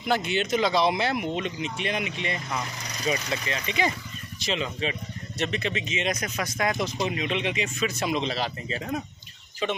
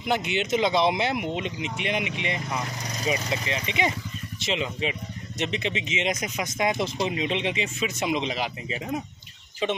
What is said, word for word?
अपना गियर तो लगाओ मैम, वो लोग निकले ना निकले। हाँ गुड, लग गया, ठीक है। चलो गुड। जब भी कभी गियर ऐसे फंसता है तो उसको न्यूट्रल करके फिर से हम लोग लगाते हैं गियर, है ना। छोटा